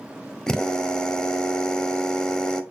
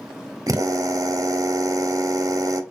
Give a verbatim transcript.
(no speech)